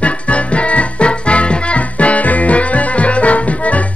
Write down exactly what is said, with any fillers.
(no speech)